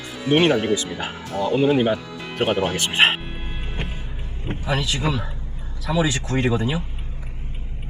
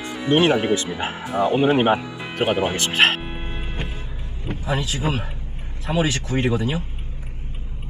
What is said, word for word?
눈이 날리고 있습니다. 아, 오늘은 이만 들어가도록 하겠습니다. 아니 지금 삼월 이십구일이거든요